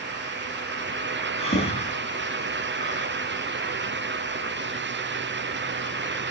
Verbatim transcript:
(no speech)